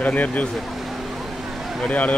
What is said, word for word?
ഇളനീർ ജ്യൂസ് ഇവിടെ ആളുകൾ